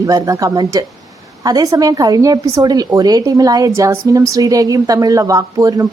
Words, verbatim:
വരുന്ന കമന്റ്. അതേസമയം കഴിഞ്ഞ എപ്പിസോഡിൽ ഒരേ ടീമിലായ ജാസ്മിനും ശ്രീരേഖയും തമ്മിലുള്ള വാക്പോരിനും